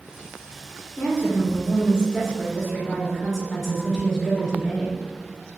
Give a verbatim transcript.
After the woman is desperate, disregarding consequences, and she is driven to beg.